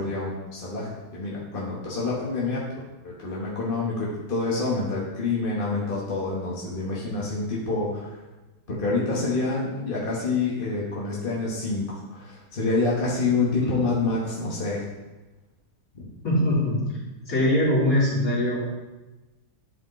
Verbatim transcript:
digamos, a la gente, mira, cuando empezó la pandemia, el problema económico y todo eso, aumentó el crimen, aumentó todo, entonces te imaginas un tipo, porque ahorita sería ya casi, eh, con este año cinco, sería ya casi un tipo Mad Max, no sé. Sería como un escenario